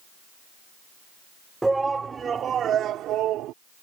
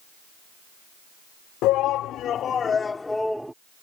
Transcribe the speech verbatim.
From your asshole.